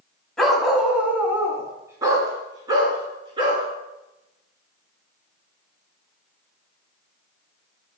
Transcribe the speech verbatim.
(no speech)